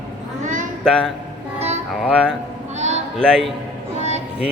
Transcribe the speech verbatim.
ta, a, lay,